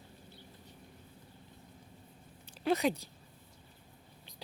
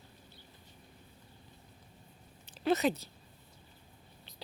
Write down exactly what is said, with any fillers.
Выходи.